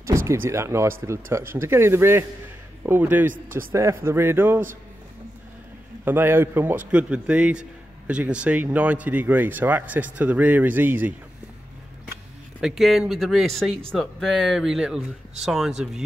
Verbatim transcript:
Just gives it that nice little touch. And to get in the rear, all we do is just there for the rear doors, and they open. What's good with these, as you can see, ninety degrees, so access to the rear is easy. Again, with the rear seats, look, very little signs of